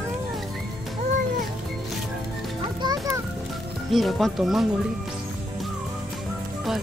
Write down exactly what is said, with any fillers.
Mira cuántos mangos lindos. ¿Cuál?